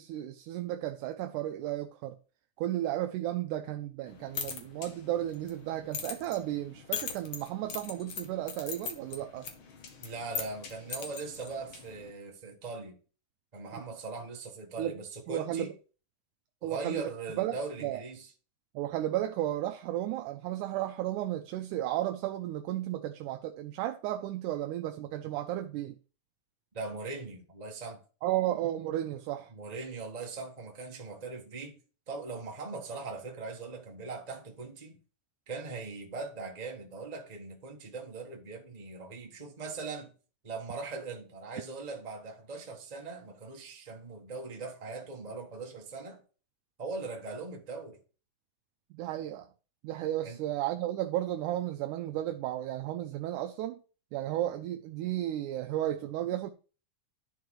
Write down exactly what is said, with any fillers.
الس السيزون ده كان ساعتها فريق لا يقهر، كل اللعيبة فيه جامدة، كان ب كان مواد الدوري الإنجليزي بتاعها كان ساعتها بي مش فاكر كان محمد صلاح موجود في الفرقة تقريبًا والّا لأ؟ لا لا كان هو لسه بقى في في إيطاليا، كان محمد صلاح لسه في إيطاليا بس هو خلّي ب كونتي هو خلّي غيّر بالك الدوري الإنجليزي. هو خلّي بالك هو راح روما، محمد صلاح راح روما من تشيلسي إعارة بسبب إن كونتي ما كانش معت مش عارف بقى كونتي والّا مين، بس ما كانش معترف بيه. ده مورينيو الله يسامحه. آه، آه، مورينيو صح. مورينيو الله يسامحه ما كانش معترف بيه، طب لو محمد صلاح على فكرة عايز أقول لك كان بيلعب تحت كونتي كان هيبدع جامد، أقول لك إن كونتي ده مدرب يا ابني رهيب، شوف مثلًا لمّا راح الإنتر، عايز أقول لك بعد حداشر سنة ما كانوش شموا الدوري ده في حياتهم بقى لهم حداشر سنة، هو اللي رجّع لهم الدوري. دي حقيقة، دي حقيقة، بس أن عايز أقول لك برضه إن هو من زمان مدرب مع يعني هو من زمان أصلًا، يعني هو دي دي هوايته إن هو بياخد